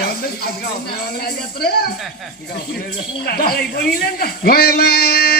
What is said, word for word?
Goyerlah.